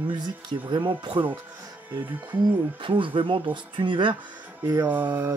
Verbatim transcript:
musique qui est vraiment prenante. Et du coup, on plonge vraiment dans cet univers. Et euh,